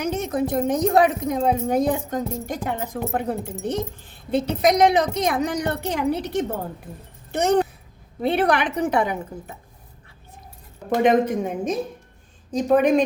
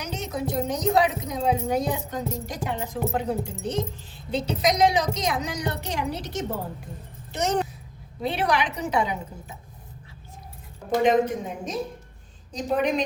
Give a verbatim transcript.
అండి కొంచెం నెయ్యి వాడుకునే వాళ్ళు నెయ్యి వేసుకొని తింటే చాలా సూపర్గా ఉంటుంది. ఇది టిఫిన్లలోకి అన్నంలోకి అన్నిటికీ బాగుంటుంది. టూ ఇన్ మీరు వాడుకుంటారనుకుంటా. పొడి అవుతుందండి. ఈ పొడి